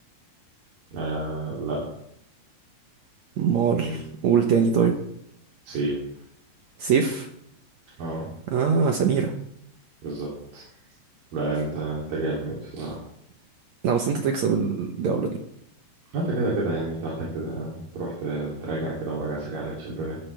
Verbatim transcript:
آه لا. امال؟ قول تاني طيب. سيف. سيف. اه اه، سميرة. بالظبط. لا انت انت جامد بصراحة. لا بس انت تكسب الجولة دي. انت كده كده يعني بتاعتك كده تروح تراجع كده وراجع ترجع على الشباب.